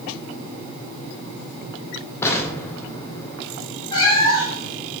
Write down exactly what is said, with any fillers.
(no speech)